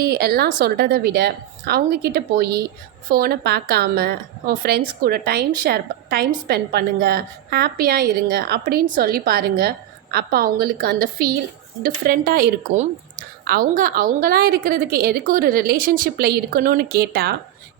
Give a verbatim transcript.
எல்லாம் சொல்கிறத விட அவங்கக்கிட்ட போய் ஃபோனை பார்க்காம உன் ஃப்ரெண்ட்ஸ் கூட டைம் ஷேர் டைம் ஸ்பெண்ட் பண்ணுங்கள், ஹாப்பியாக இருங்க அப்படின்னு சொல்லி பாருங்கள். அப்போ அவங்களுக்கு அந்த ஃபீல் டிஃப்ரெண்ட்டாக இருக்கும். அவங்க அவங்களாக இருக்கிறதுக்கு எதுக்கு ஒரு ரிலேஷன்ஷிப்பில் இருக்கணும்னு கேட்டால்